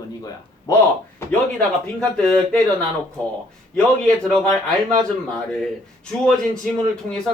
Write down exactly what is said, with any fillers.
이거야. 뭐 여기다가 빈칸 뜩 때려 놔놓고 여기에 들어갈 알맞은 말을 주어진 지문을 통해서